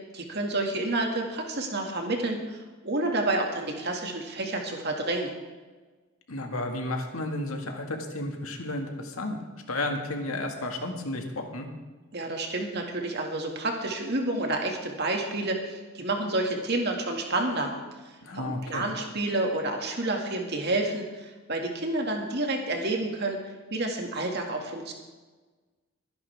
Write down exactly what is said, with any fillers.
Die können solche Inhalte praxisnah vermitteln, ohne dabei auch dann die klassischen Fächer zu verdrängen. Aber wie macht man denn solche Alltagsthemen für Schüler interessant? Steuern klingen ja erstmal schon ziemlich trocken. Ja, das stimmt natürlich, aber so praktische Übungen oder echte Beispiele, die machen solche Themen dann schon spannender. Ja, Ah, und okay. Planspiele oder auch Schülerfilme, die helfen, weil die Kinder dann direkt erleben können, wie das im Alltag auch funktioniert.